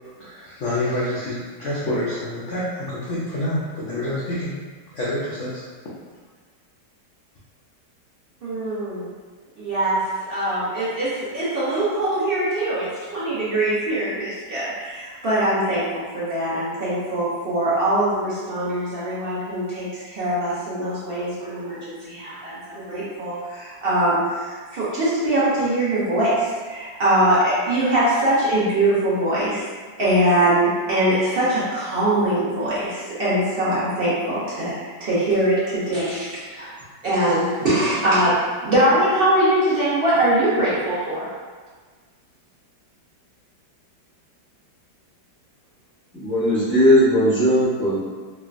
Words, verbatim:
non-emergency transporters. And with that, I'm complete for now, but never done speaking, as Rachel says. Mm, yes, um, it, it's it's a little cold here too. It's twenty degrees here in Michigan, but I'm thankful for that. I'm thankful for all of the responders, everyone who takes care of us in those ways when an emergency happens. I'm grateful um, for just to be able to hear your voice. Uh, you have such a beautiful voice, and and it's such a calming voice, and so I'm thankful to to hear it today. And uh, Darwin, how are you today? What are you grateful for? Buenos dias, bonjour,